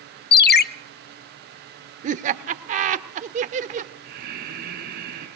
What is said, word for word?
(no speech)